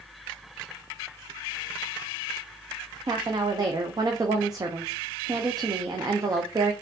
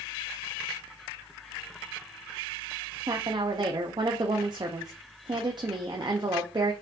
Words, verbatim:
Half an hour later, one of the woman servants handed to me an envelope bearing